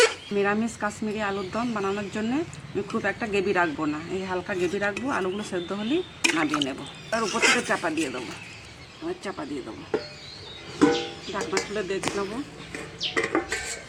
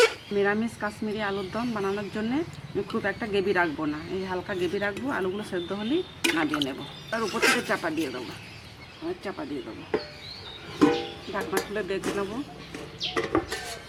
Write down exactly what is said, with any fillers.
নিরামিষ কাশ্মীরি আলুর দম বানানোর জন্য আমি খুব একটা গ্রেভি রাখবো না, এই হালকা গ্রেভি রাখবো। আলুগুলো সেদ্ধ হলেই নামিয়ে নেব। তার উপর থেকে চাপা দিয়ে দেবো, চাপা দিয়ে দেবো, ঢাকনা খুলে দেখে নেবো।